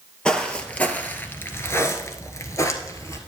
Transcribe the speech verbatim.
(no speech)